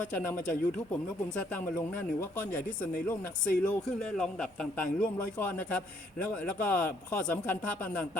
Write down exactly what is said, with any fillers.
ก็จะนำมาจาก YouTube ผมนะผมสตางค์มาลงหน้าหนึ่งว่าก้อนใหญ่ที่สุดในโลกหนักสี่โลครึ่งและรองดับต่างๆร่วมร้อยก้อนนะครับแล้วแล้วก็ข้อสำคัญภาพต่างๆ